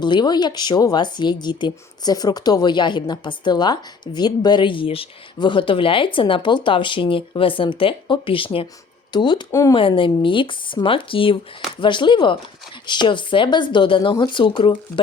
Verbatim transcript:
особливо, якщо у вас є діти. Це фруктово-ягідна пастила від «Береїж». Виготовляється на Полтавщині в ес ем те «Опішня». Тут у мене мікс смаків. Важливо, що все без доданого цукру.